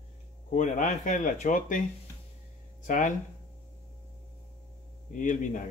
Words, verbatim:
jugo de naranja, el achiote, sal y el vinagre.